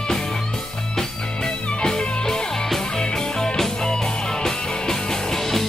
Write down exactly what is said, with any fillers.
(no speech)